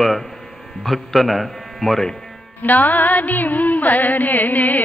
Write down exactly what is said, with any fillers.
ಭಕ್ತನ ಮೊರೆ. ನಾನಿಂಬನೆ